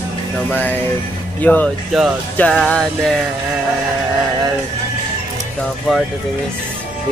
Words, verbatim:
on my YouTube channel. So for today's